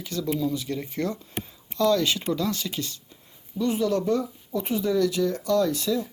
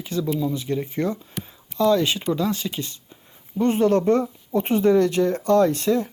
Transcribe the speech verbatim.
sekizi bulmamız gerekiyor. A eşit buradan sekiz. Buzdolabı otuz derece A ise